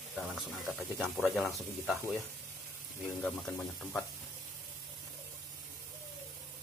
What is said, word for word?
Kita langsung angkat aja, campur aja langsung di tahu ya, biar nggak makan banyak tempat.